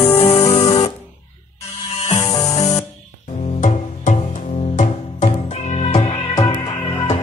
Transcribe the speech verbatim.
(no speech)